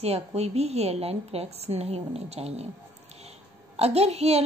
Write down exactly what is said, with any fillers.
या कोई भी हेयर लाइन क्रैक्स नहीं होने चाहिए। अगर हेयर